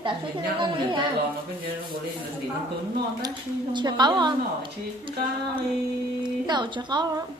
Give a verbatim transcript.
Tak suka dengan dia. Kalau mungkin dia boleh lebih tonton dah sih. Cakap apa? Cakap. Tahu cakap.